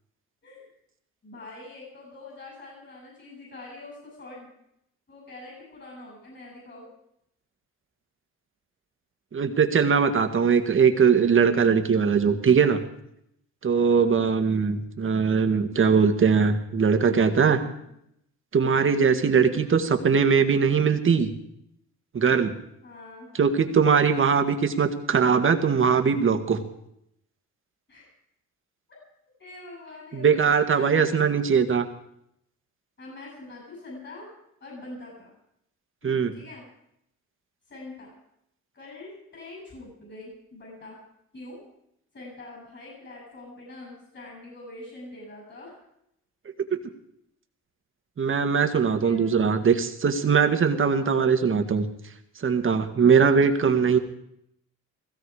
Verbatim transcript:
भाई एक तो दो हजार साल पुराना चीज दिखा रही है उसको शॉर्ट, वो कह रहा है कि पुराना हो गया, नया दिखाओ। तो चल मैं बताता हूँ एक एक लड़का लड़की वाला जोक, ठीक है ना। तो अम, अम, क्या बोलते हैं, लड़का कहता है, तुम्हारी जैसी लड़की तो सपने में भी नहीं मिलती गर्ल, हाँ। क्योंकि तुम्हारी वहां भी किस्मत खराब है, तुम वहां भी ब्लॉक हो। हे भगवान हे बेकार था भाई, भगवान। हंसना नहीं चाहिए था। अब मैं सुनाती हूँ संता और बंता का। ठीक हम्म। है। संता, कल ट्रेन छूट गई। बंटा, क्यों? संटा, भाई प्लेटफॉर्म पे ना स्टैंडिंग ओवेशन ले रहा था। मैं मैं सुनाता हूँ दूसरा, देख सस, मैं भी संता बनता वाले सुनाता हूँ। संता, मेरा वेट कम नहीं